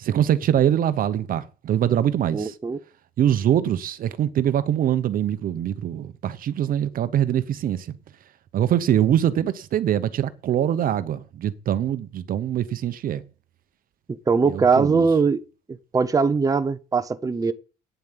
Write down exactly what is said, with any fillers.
Você consegue tirar ele e lavar, limpar. Então ele vai durar muito mais. Uhum. E os outros, é que com o tempo ele vai acumulando também micro, micro partículas, né? E acaba perdendo eficiência. Mas como eu falei com você, eu uso até para te ter ideia, para tirar cloro da água, de tão, de tão eficiente que é. Então, no é caso, pode alinhar, né? Passa primeiro